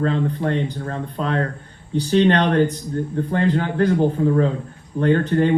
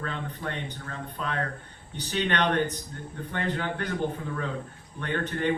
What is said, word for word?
around the flames and around the fire. You see now that it's the, the flames are not visible from the road. Later today,